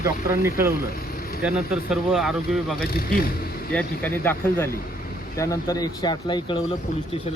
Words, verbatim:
डॉक्टरांनी कळवलं. त्यानंतर सर्व आरोग्य विभागाची टीम या ठिकाणी दाखल झाली. त्यानंतर एकशे आठलाही कळवलं, पोलीस स्टेशन